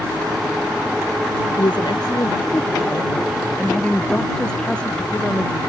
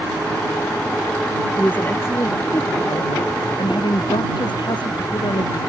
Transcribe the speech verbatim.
He is an excellent footballer and having got his passion for football